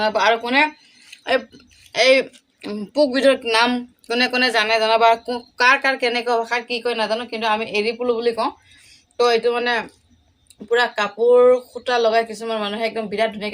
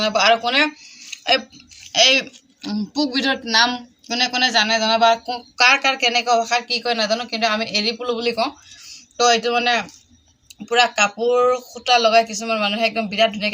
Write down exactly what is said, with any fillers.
আৰু কোনে এই পোক বিধৰ নাম কোনে কোনে জানে জনাবা কাৰ কাৰ কেনেকৈ ভাষাত কি কয় নাজানো কিন্তু আমি এৰি পলু বুলি কওঁ তো এইটো মানে পুৰা কাপোৰ সূতা লগাই কিছুমান মানুহে একদম বিৰাট ধুনীয়া